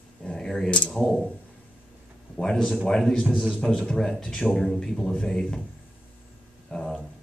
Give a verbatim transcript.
uh, area as a whole. Why does it? Why do these businesses pose a threat to children, people of faith, uh,